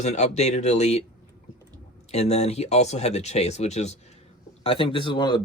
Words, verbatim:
an updated Elite, and then he also had the Chase, which is, I think this is one of the